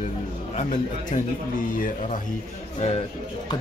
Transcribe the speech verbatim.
العمل الثاني اللي راهي